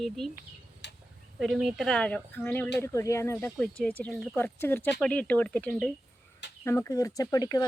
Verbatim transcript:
വീതി ഒരു മീറ്റർ ആഴം അങ്ങനെയുള്ളൊരു കുഴിയാണ് ഇവിടെ കുഴിച്ച് വെച്ചിട്ടുള്ളത്. കുറച്ച് ഈർച്ചപ്പൊടി ഇട്ട് കൊടുത്തിട്ടുണ്ട്. നമുക്ക് ഈർച്ചപ്പൊടിക്ക്